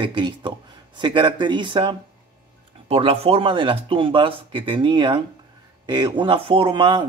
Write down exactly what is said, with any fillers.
de Cristo. Se caracteriza por la forma de las tumbas que tenían, eh, una forma